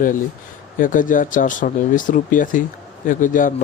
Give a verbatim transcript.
એક હજાર ચારસો ને વીસ રૂપિયાથી એક હજાર